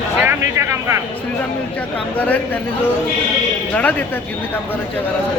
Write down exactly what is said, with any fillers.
श्रीराम मिलच्या कामगार श्रीराम मिलच्या कामगार आहेत. त्यांनी जो लढा देतात गिरणी कामगारांच्या घरासाठी